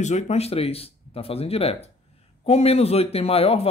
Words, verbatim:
oito mais três. Está fazendo direto. Como menos oito tem maior valor